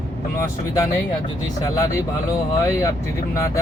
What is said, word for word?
কোনো অসুবিধা নেই। আর যদি স্যালারি ভালো হয় আর ট্রিপ না দেয়